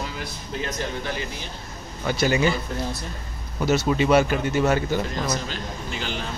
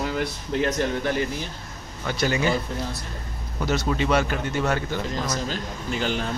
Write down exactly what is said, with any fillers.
हमें बस भैया से अलविदा लेनी है और चलेंगे और फिर यहाँ से उधर स्कूटी पार्क कर दी थी बाहर की तरफ, यहाँ से हमें निकलना है।